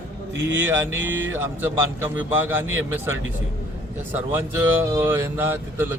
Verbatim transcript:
ती आणि आमचं बांधकाम विभाग आणि M S R D C या सर्वांचं यांना तिथं